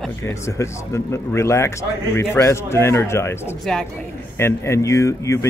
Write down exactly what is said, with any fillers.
Okay, so it's relaxed, refreshed, and energized. Exactly. And and you you've been